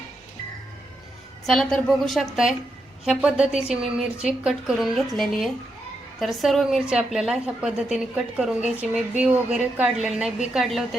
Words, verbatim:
चला तर बघू शकताय ह्या पद्धतीची मी मिरची कट करून घेतलेली आहे। तर सर्व मिरची आपल्याला ह्या पद्धतीने कट करून घ्यायची। मी बी वगैरे काढलेलं नाही, बी काढलं होतं